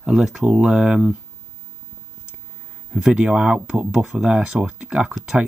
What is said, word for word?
a little um, video output buffer there, so I, I could take